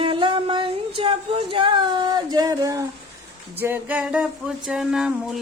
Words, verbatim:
నెల మంచపు జాజర జగడపు చనముల